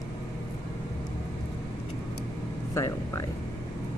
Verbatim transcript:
ใส่ลงไป